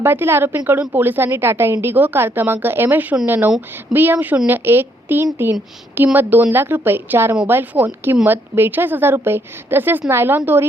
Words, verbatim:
ताब्यातील आरोपींकडून पोलिसांनी Tata Indigo car क्रमांक एम एच शून्य नऊ बी एम शून्य एक तीन तीन किंमत दोन लाख रुपये, चार मोबाईल फोन किंमत बेचाळीस हजार रुपये तसेच नायलॉन दोरी